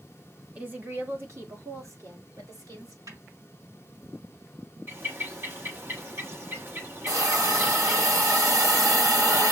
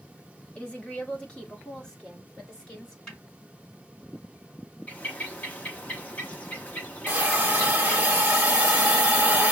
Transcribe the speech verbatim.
It is agreeable to keep a whole skin, but the skins...